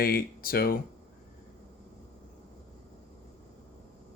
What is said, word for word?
eight, so